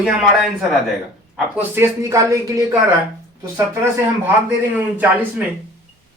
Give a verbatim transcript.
ये हमारा आंसर आ जाएगा। आपको शेष निकालने के लिए कह रहा है, तो सत्रह से हम भाग दे देंगे उनचालीस में,